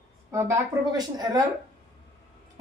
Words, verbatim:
uh, back propagation error